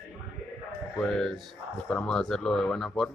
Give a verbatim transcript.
pues esperamos hacerlo de buena forma.